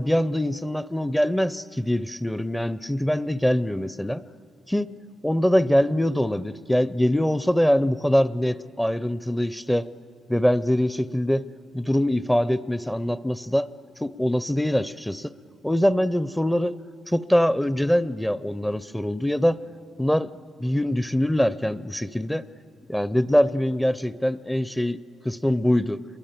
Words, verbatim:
bir anda insanın aklına o gelmez ki diye düşünüyorum yani. Çünkü bende gelmiyor mesela. Ki onda da gelmiyor da olabilir. Gel, geliyor olsa da yani bu kadar net, ayrıntılı işte ve benzeri şekilde bu durumu ifade etmesi, anlatması da çok olası değil açıkçası. O yüzden bence bu soruları çok daha önceden ya onlara soruldu ya da bunlar bir gün düşünürlerken bu şekilde yani dediler ki benim gerçekten en şey kısmım buydu.